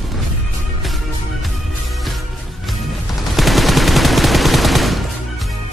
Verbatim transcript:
(no speech)